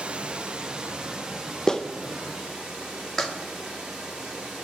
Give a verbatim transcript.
(no speech)